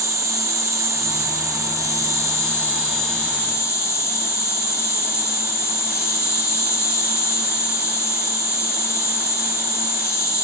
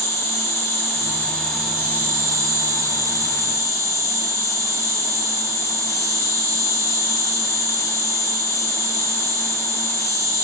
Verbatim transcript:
(no speech)